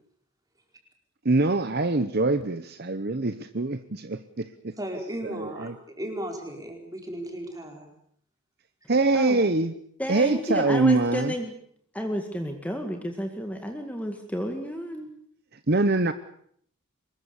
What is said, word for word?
No, I enjoy this. I really do enjoy this. So Umar, I, Umar's here. We can include her. Hey, hey, Thank you. I was Tauma. gonna, I was gonna go because I feel like I don't know what's going on. No, no, no.